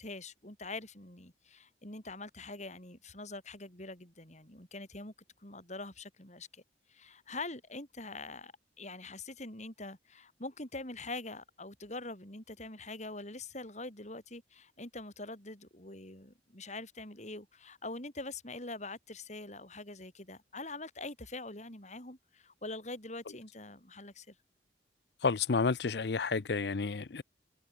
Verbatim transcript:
عملتهاش، وأنت عارف إن إن أنت عملت حاجة يعني في نظرك حاجة كبيرة جدًا يعني، وإن كانت هي ممكن تكون مقدّراها بشكل من الأشكال. هل أنت يعني حسّيت إن أنت ممكن تعمل حاجة أو تجرّب إن أنت تعمل حاجة والّا لسه لغاية دلوقتي أنت متردد ومش عارف تعمل إيه، أو إن أنت بس ما إلا بعتّ رسالة أو حاجة زي كده، هل عملت أي تفاعل يعني معاهم والّا لغاية دلوقتي خالص، أنت محلّك سر؟ خالص ما عملتش أي حاجة يعني